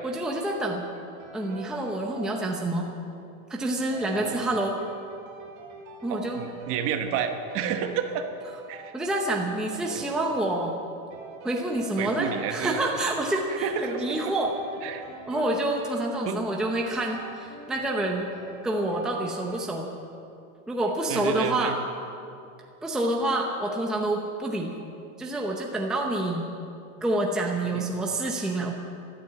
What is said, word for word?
我觉得我就在等，嗯，你 hello 我，然后你要讲什么？他就是两个字 hello， 然后我就你也没有 reply， 我就这样想，你是希望我回复你什么呢？我就很疑惑，然后我就通常这种时候我就会看那个人跟我到底熟不熟，如果不熟的话，对对对对不熟的话，我通常都不理，就是我就等到你跟我讲你有什么事情了。